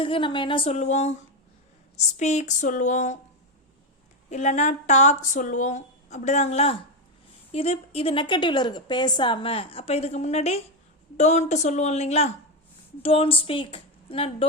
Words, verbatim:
நம்ம என்ன சொல்லுவோம்? ஸ்பீக் சொல்லுவோம், இல்லைன்னா டாக் சொல்லுவோம், அப்படிதாங்களா? இது இது நெகட்டிவில் இருக்குது, பேசாமல். அப்போ இதுக்கு முன்னாடி டோன்ட்டு சொல்லுவோம் இல்லைங்களா? டோன்ட் ஸ்பீக், என்ன